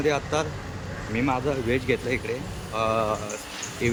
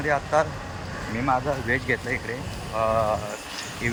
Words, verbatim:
आता मी माझा वेट घेतला इकडे